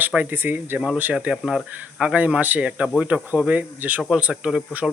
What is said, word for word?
পাইতেছি যে মালয়েশিয়াতে আপনার আগামী মাসে একটা বৈঠক হবে যে সকল সেক্টরে